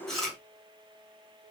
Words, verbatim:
(no speech)